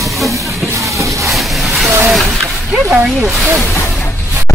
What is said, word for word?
Good, how are you? Good.